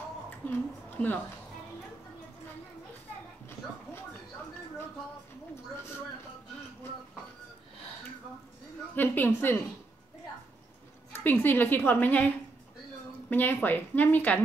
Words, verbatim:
Mm. Ja.เห็นปิ่งสิ้นปิ่งสิ้นแล้วคิดทอดไม่ใหญ่ไม่ใหญ่ข่อยยังมีกัน